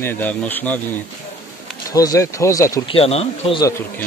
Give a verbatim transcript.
Nedavno şuna bini. Toza, Toza Türkiye na, Toza Türkiye.